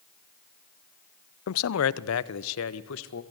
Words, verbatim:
From somewhere at the back of the shed, he pushed forward.